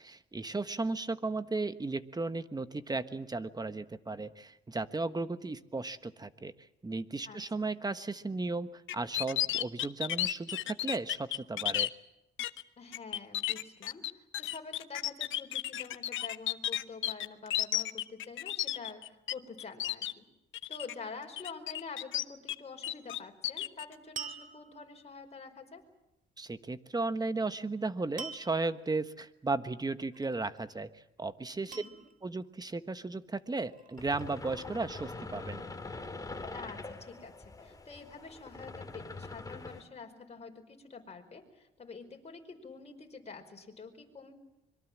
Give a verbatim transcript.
এসব সমস্যা কমাতে ইলেকট্রনিক নথি ট্র্যাকিং চালু করা যেতে পারে, যাতে অগ্রগতি স্পষ্ট থাকে। নির্দিষ্ট আচ্ছা। সময়ে কাজ শেষের নিয়ম আর সহজ অভিযোগ জানানোর সুযোগ থাকলে স্বচ্ছতা বাড়ে। হ্যাঁ, বুঝলাম। তো সবাই তো দেখা যায় প্রযুক্তি তেমন একটা ব্যবহার করতেও পারে না বা ব্যবহার করতে চাইলেও সেটা আর করতে চান না আরকি। তো যারা আসলে অনলাইনে আবেদন করতে একটু অসুবিধা পাচ্ছেন, তাদের জন্য আসলে কোন ধরনের সহায়তা রাখা যায়? সেক্ষেত্রে অনলাইনে অসুবিধা হলে সহায়ক ডেস্ক বা ভিডিও টিউটোরিয়াল রাখা যায়। অফিসে এসে প্রযুক্তি শেখার সুযোগ থাকলে গ্রাম বা বয়স্করা স্বস্তি পাবেন। আচ্ছা, ঠিক আছে। তো এইভাবে সহায়তা পেলে সাধারণ মানুষের আস্থাটা হয়তো কিছুটা বাড়বে। তবে এতে করে কি দুর্নীতি যেটা আছে সেটাও কি কম